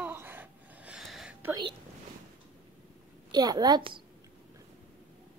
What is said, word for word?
But yeah, that's